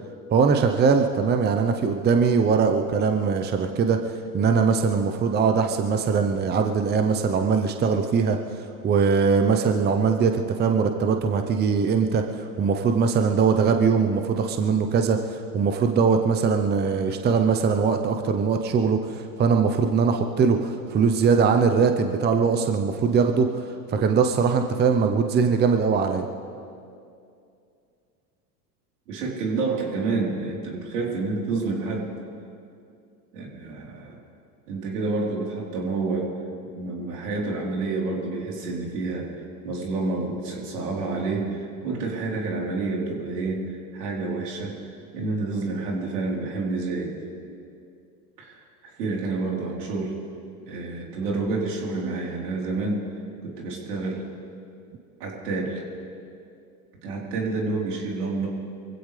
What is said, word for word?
هو انا شغال تمام، يعني انا في قدامي ورق وكلام شبه كده، ان انا مثلا المفروض اقعد احسب مثلا عدد الايام مثلا العمال اللي اشتغلوا فيها، ومثلا العمال ديت انت فاهم مرتباتهم هتيجي امتى، والمفروض مثلا دوت غاب يوم والمفروض اخصم منه كذا، والمفروض دوت مثلا اشتغل مثلا وقت اكتر من وقت شغله، فانا المفروض ان انا احط له فلوس زياده عن الراتب بتاعه اللي هو اصلا المفروض ياخده. فكان ده الصراحه انت فاهم مجهود ذهني جامد قوي عليا. بيشكل ضغط كمان، انت بتخاف ان انت تظلم حد. يعني آه، انت كده برضه بتحطم هو م- م- حياته العملية، برضه بيحس ان فيها مظلمة وتصعبها عليه. وانت في حياتك العملية بتبقى ايه، حاجة وحشة ان انت تظلم حد فعلا بحمل زايد. احكي لك انا برضه عن شغل، آه، تدرجات الشغل معايا. يعني انا زمان كنت بشتغل عتال. العتال ده اللي هو بيشيل رملة